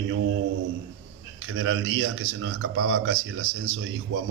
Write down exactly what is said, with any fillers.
General Díaz, que se nos escapaba casi el ascenso y jugamos